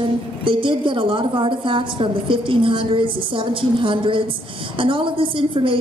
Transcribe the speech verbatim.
They did get a lot of artifacts from the fifteen hundreds, the seventeen hundreds, and all of this information